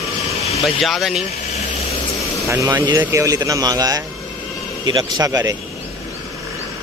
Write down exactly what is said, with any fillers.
बस, ज़्यादा नहीं। हनुमान जी से केवल इतना मांगा है कि रक्षा करे।